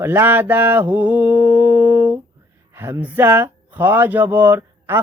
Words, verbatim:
লা দা হু হামজা খ জবর